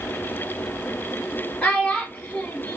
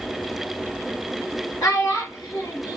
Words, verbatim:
I actually